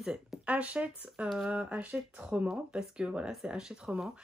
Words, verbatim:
Hachette, euh, Hachette roman, parce que voilà, c'est Hachette roman.